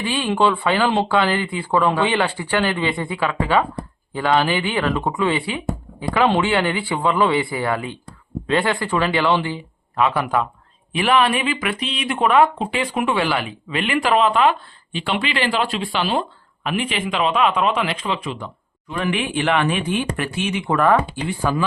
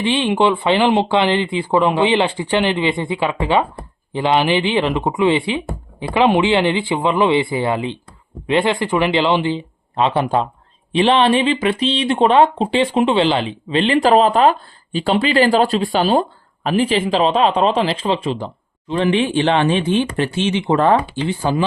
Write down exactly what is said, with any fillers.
ఇది ఇంకో ఫైనల్ ముక్క అనేది తీసుకోవడం, ఇలా స్టిచ్ అనేది వేసేసి కరెక్ట్గా ఇలా అనేది రెండు కుట్లు వేసి ఇక్కడ ముడి అనేది చివర్లో వేసేయాలి. వేసేస్తే చూడండి ఎలా ఉంది ఆకంతా. ఇలా అనేవి ప్రతిదీ కూడా కుట్టేసుకుంటూ వెళ్ళాలి. వెళ్ళిన తర్వాత ఈ కంప్లీట్ అయిన తర్వాత చూపిస్తాను అన్నీ చేసిన తర్వాత. ఆ తర్వాత నెక్స్ట్ వర్క్ చూద్దాం. చూడండి ఇలా అనేది ప్రతిదీ కూడా ఇవి సన్న